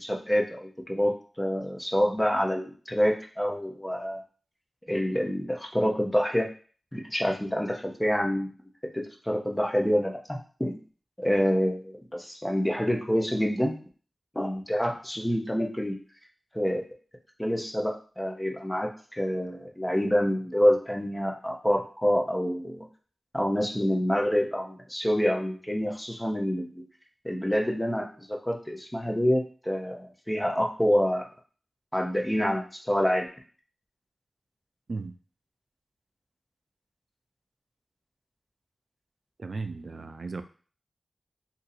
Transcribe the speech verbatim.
مسابقات أو بطولات آه، سواء بقى على التراك أو آه، ال- ال- اختراق الضاحية. مش عارف أنت عندك خلفية عن حتة اختراق الضاحية دي ولا لأ؟ آه، بس يعني دي حاجة كويسة جدا ممتعة، خصوصا إن أنت ممكن في خلال السبق آه، يبقى معاك آه، لعيبة من دول تانية أفارقة أو أو ناس من المغرب أو من أثيوبيا أو من كينيا، خصوصا إن البلاد اللي أنا ذكرت اسمها ديت آه، فيها أقوى عدائين على مستوى العالم. مم. تمام، ده عايز أقول